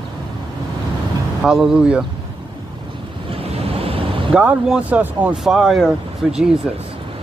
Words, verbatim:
Hallelujah. God wants us on fire for Jesus.